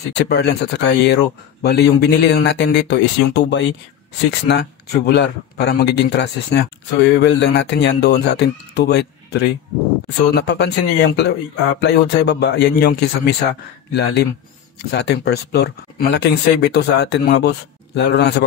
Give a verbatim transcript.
sixty per lens at saka yero. Bali yung binili lang natin dito is yung two by six na tubular para magiging trusses nya. So i-weld lang natin yan doon sa ating two by three. So napapansin niyo yung ply uh, plywood sa ibaba, yan yung kisame sa ilalim sa ating first floor. Malaking save ito sa atin mga boss, lalo na sa